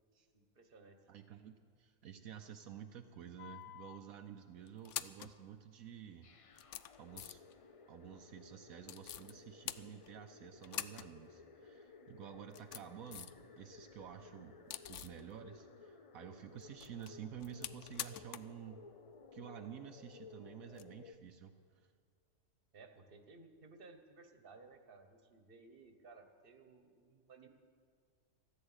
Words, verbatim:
Aí, cara, a gente tem acesso a muita coisa, né? Igual os animes mesmo, eu, eu gosto muito de alguns, algumas redes sociais, eu gosto muito de assistir também ter acesso a novos animes. Igual agora tá acabando, esses que eu acho os melhores, aí eu fico assistindo assim pra ver se eu consigo achar algum que o anime assistir também, mas é bem difícil. É, pô, tem, tem, tem muita diversidade, né, cara? A gente vê aí, cara, tem um, um anime.